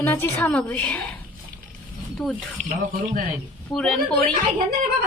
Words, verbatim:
जेवणाची सामग्री दूध, पुरणपोळी,